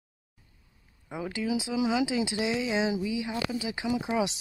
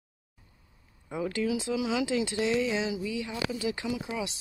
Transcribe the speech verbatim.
Out doing some hunting today, and we happened to come across